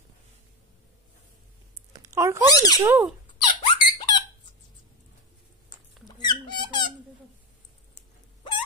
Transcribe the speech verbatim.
Arkamda şu.